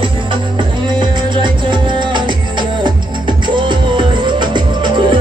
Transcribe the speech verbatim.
(no speech)